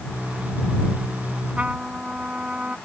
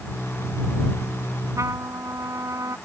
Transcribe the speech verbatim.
(no speech)